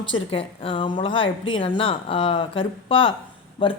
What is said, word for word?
வச்சுருக்கேன். மிளகா எப்படி என்னன்னா கருப்பாக வறு